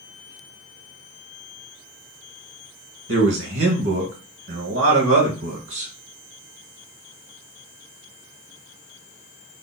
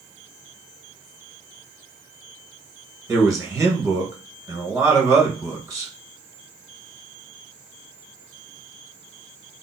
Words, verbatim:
There was a hymn book and a lot of other books.